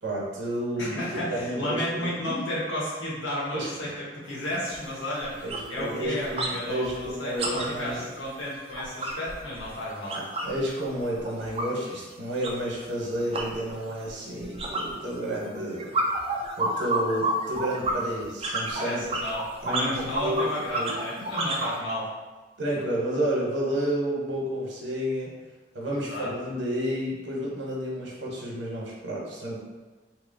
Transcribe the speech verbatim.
Pá, tu... Lamento muito não ter conseguido dar uma receita que tu quisesses, mas olha, é o que é, hoje não sei, não ficaste contente com esse aspecto, mas não faz mal. És como eu também gosto, isto não é o mesmo fazer, ainda não é assim, o teu grande, o teu, teu grande paraíso, não sei. Não, pelo menos não, não tem uma grande, mas não faz mal. Tranquilo, mas olha, valeu, boa conversinha, vamos falando aí, depois vou-te mandando aí umas fotos dos meus novos pratos, tranquilo?